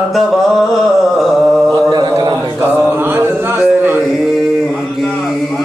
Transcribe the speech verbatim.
दवा